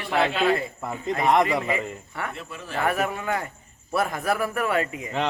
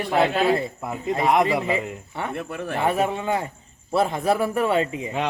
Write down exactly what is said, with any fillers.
Party party दहा हजार दहा हजार नाही पर हजार नंतर पार्टी आहे.